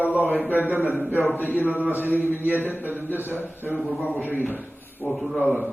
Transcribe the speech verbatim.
Allahu Ekber demedim. Veyahut da inadına senin gibi niyet etmedim dese senin kurban boşa gider. Oturur ağlar.